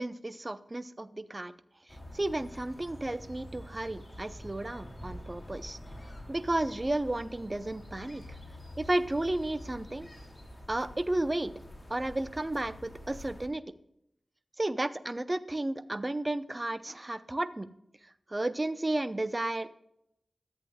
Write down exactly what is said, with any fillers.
It's the softness of the cat. See, when something tells me to hurry, I slow down on purpose. Because real wanting doesn't panic. If I truly need something, uh, it will wait, or I will come back with a certainty. See, that's another thing abundant cards have taught me. Urgency and desire